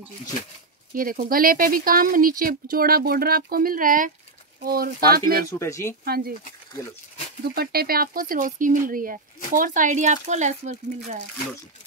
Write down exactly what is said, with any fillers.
जी। ये देखो गले पे भी काम, नीचे चौड़ा बॉर्डर आपको मिल रहा है और साथ में सूट है जी। हाँ जी, ये लो। दुपट्टे पे आपको सिरोस्की मिल रही है, फोर साइड ही आपको लेस वर्क मिल रहा है।